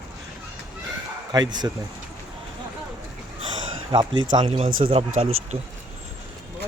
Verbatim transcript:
काही दिसत नाही. आपली चांगली माणसं जर आपण चालू शकतो.